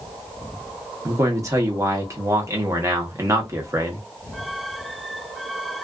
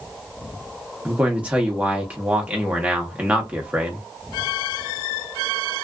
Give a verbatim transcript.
I'm going to tell you why I can walk anywhere now and not be afraid.